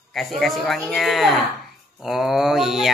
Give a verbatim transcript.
Kasih kasih uangnya. Oh iya.